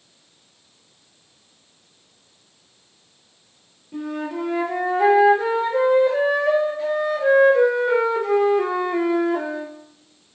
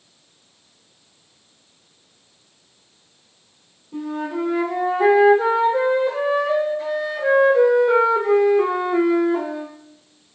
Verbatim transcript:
(no speech)